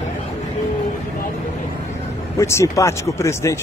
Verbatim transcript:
Muito simpático o presidente